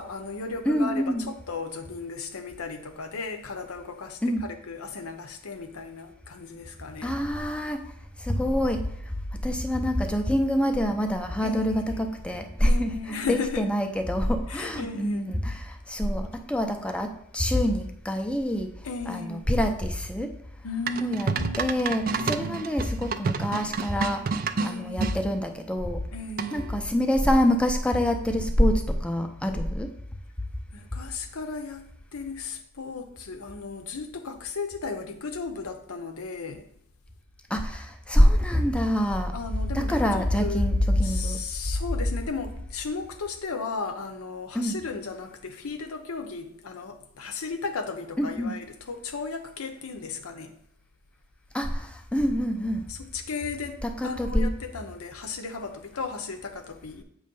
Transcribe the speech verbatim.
あの余力があればちょっとジョギングしてみたりとかで体を動かして軽く汗流してみたいな感じですかね。あーすごい。私はなんかジョギングまではまだハードルが高くてできてないけど、うん、そうあとはだから週にいっかいあのピラティスをやって、それはねすごく昔からあのやってるんだけど、なんかすみれさんは昔からやってるスポーツとかある？昔からやってるスポーツ、あのずっと学生時代は陸上部だったので。あ、そうなんだ。あのだからジャギンジョギング。そうですね。でも種目としてはあの走るんじゃなくて、うん、フィールド競技、あの走り高跳びとか、いわゆると跳躍系っていうんですかね。あ、うんうんうん。そっち系で高跳びやってたので、走り幅跳びと走り高跳び